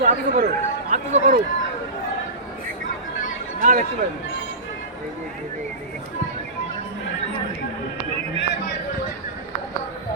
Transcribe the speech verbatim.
আগে তো করো আগে তো করো না দেখতে পাই